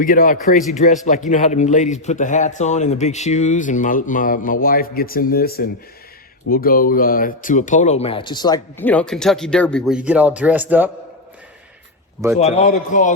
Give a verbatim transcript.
We get all crazy dressed, like, you know how them ladies put the hats on and the big shoes, and my my, my wife gets in this, and we'll go uh, to a polo match. It's like, you know, Kentucky Derby, where you get all dressed up. But so on uh, all the calls.